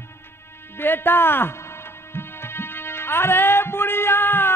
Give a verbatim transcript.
बेटा, अरे बुढ़िया